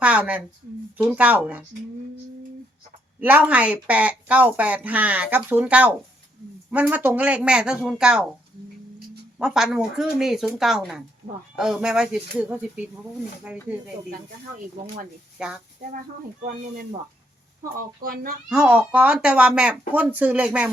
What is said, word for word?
พาวนั่นศูนย์เก้านะเล่าให้แปดเก้าแปดห้ากับศูนย์เก้ามันมาตรงกับเลขแม่ตั้งศูนย์เก้ามาฝันหมู่คืนนี่ศูนย์เก้านั่นเออแม่ไว้สิซื้อเขาสิปิดเพราะพวกนี้ไปซื้อไปดีกันก็เฮาอีกวงวันดิจักแต่ว่าเฮาให้ก่อนโมเมนต์บอกเฮาออกก่อนเนาะเฮาออกก่อนแต่ว่าแม่พ้นซื้อเลขแม่